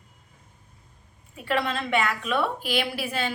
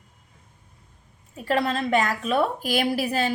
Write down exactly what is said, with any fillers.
ఇక్కడ మనం బ్యాక్ లో ఏం డిజైన్